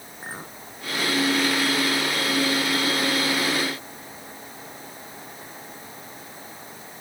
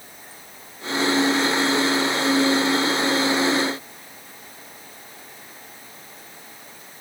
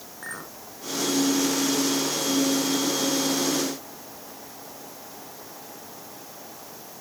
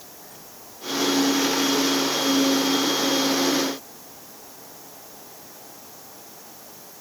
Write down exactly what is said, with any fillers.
(no speech)